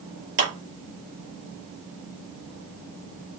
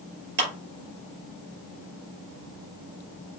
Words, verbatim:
(no speech)